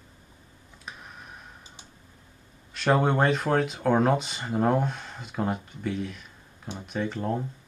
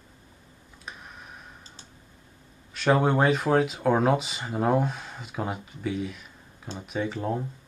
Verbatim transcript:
Shall we wait for it or not? I don't know. It's gonna be gonna take long.